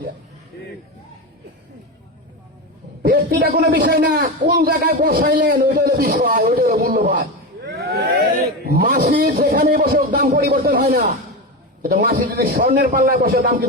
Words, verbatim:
ব্যক্তিটা কোনো বিষয় না, কোন জায়গায় বসাইলেন ওইটা হলো বিষয়, ওইটা হলো মূল্যবান। মাসি যেখানে বসে দাম পরিবর্তন হয় না, এটা মাসি যদি স্বর্ণের পাল্লায় বসে দাম